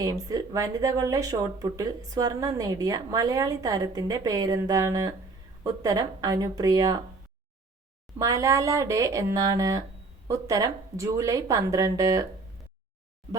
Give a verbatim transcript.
ഗെയിംസിൽ വനിതകളുടെ ഷോട്ട് പുട്ടിൽ സ്വർണം നേടിയ മലയാളി താരത്തിന്റെ പേരെന്താണ്? ഉത്തരം അനുപ്രിയ. മലാല ഡേ എന്നാണ്? ഉത്തരം ജൂലൈ പന്ത്രണ്ട്.